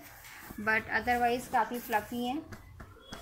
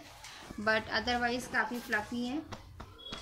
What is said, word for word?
But otherwise काफ़ी fluffy हैं।